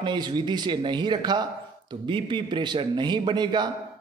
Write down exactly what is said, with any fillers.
आपने इस विधि से नहीं रखा तो बीपी प्रेशर नहीं बनेगा।